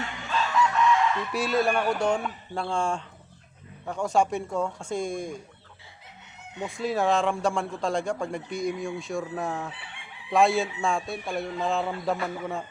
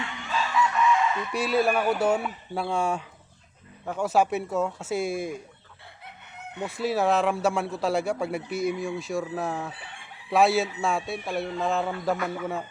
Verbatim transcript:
Pipili lang ako doon ng uh, kakausapin ko kasi mostly nararamdaman ko talaga pag nag-P M yung sure na client natin, talagang nararamdaman ko na